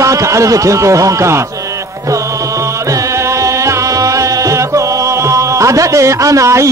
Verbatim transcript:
baka arzikin tsohonka a daɗe ana yi